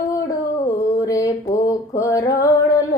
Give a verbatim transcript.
રે પોખરણ